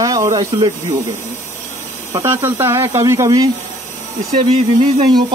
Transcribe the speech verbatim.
और आइसोलेट भी हो गए। पता चलता है कभी कभी इससे भी रिलीज नहीं हो